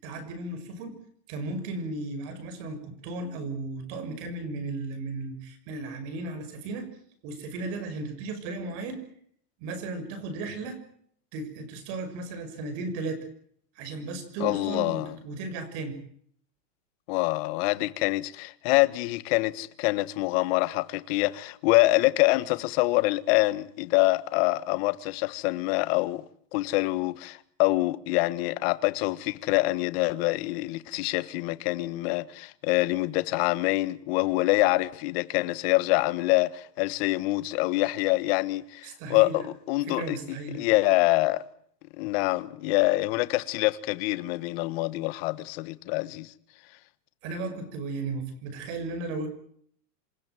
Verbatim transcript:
تعدي منه السفن. كان ممكن يبعتوا مثلا قبطان او طقم كامل من ال من من العاملين على السفينه، والسفينه ديت عشان تكتشف طريق معين مثلا تاخد رحله تستغرق مثلا سنتين ثلاثه عشان بس توصل الله وترجع تاني. واو! هذه كانت هذه كانت كانت مغامرة حقيقية، ولك أن تتصور الآن إذا أ أمرت شخصًا ما أو قلت له أو يعني أعطيته فكرة أن يذهب إ لاكتشاف مكان ما آآ لمدة عامين، وهو لا يعرف إذا كان سيرجع أم لا، هل سيموت أو يحيا؟ يعني و مستحيل، فكرة انظر مستحيلة. يا نعم، يا هناك اختلاف كبير ما بين الماضي والحاضر صديقي العزيز. فانا بقى كنت يعني متخيل ان انا لو